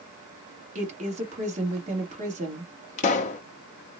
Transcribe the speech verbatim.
It is a prison within a prison.